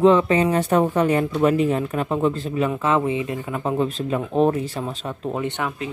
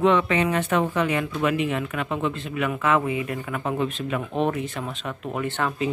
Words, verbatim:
gue pengen ngasih tahu kalian perbandingan kenapa gue bisa bilang K W dan kenapa gue bisa bilang ori sama satu oli samping.